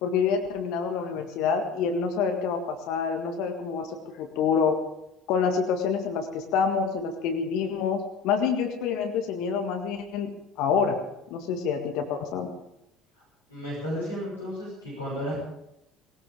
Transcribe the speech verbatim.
porque yo ya he terminado la universidad y el no saber qué va a pasar, el no saber cómo va a ser tu futuro, con las situaciones en las que estamos, en las que vivimos, más bien yo experimento ese miedo más bien ahora, no sé si a ti te ha pasado. Me estás diciendo entonces que cuando eras